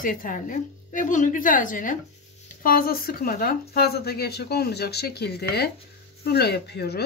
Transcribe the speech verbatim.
yeterli. Ve bunu güzelce fazla sıkmadan, fazla da gevşek olmayacak şekilde rulo yapıyoruz.